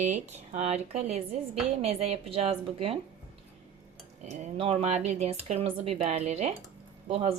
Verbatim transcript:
Harika, leziz bir meze yapacağız bugün. Normal bildiğiniz kırmızı biberleri. Bu hazır.